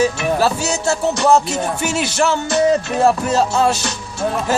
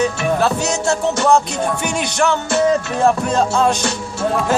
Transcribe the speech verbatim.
La vie est un combat qui finit jamais. B A B A H